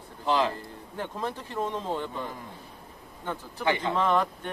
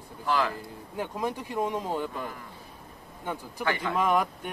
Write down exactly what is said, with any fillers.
するし、はい、ね、コメント拾うのもやっぱ、うん、なんつうちょっと自慢あって、